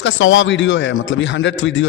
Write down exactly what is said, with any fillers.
इसका सौवां वीडियो है, मतलब ये हंड्रेड वीडियो